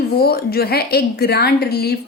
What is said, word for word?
वो जो है एक ग्रांट रिलीफ